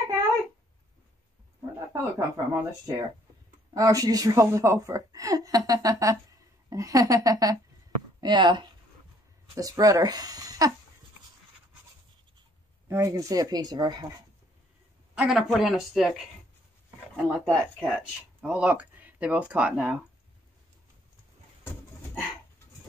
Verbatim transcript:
Hey, Callie. Where'd that pillow come from on this chair? Oh, she just rolled over. Yeah, the spreader. Oh, you can see a piece of her. I'm going to put in a stick and let that catch. Oh, look, they both caught now.